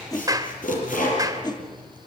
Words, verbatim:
(no speech)